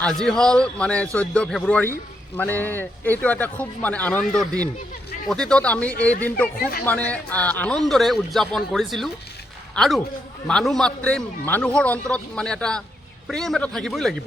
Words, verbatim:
আজি হল মানে চৈধ্য ফেব্ৰুৱাৰী মানে এইটো এটা খুব মানে আনন্দৰ দিন। অতীতত আমি এই দিনটো খুব মানে আনন্দৰে উদযাপন কৰিছিলোঁ আৰু মানুহ মাত্ৰে মানুহৰ অন্তৰত মানে এটা প্ৰেম এটা থাকিবই লাগিব।